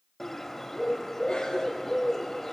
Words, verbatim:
(no speech)